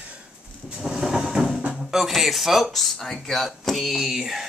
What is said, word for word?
Okay, folks, I got me